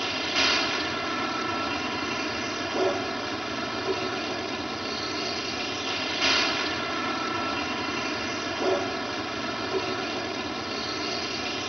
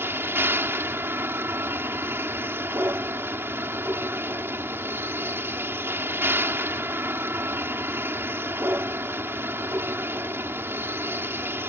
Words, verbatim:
(no speech)